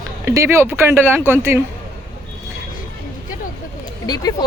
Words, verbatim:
D P ಒಪ್ಕೊಂಡಲ್ಲ ಅನ್ಕೊಂತೀನಿ. D P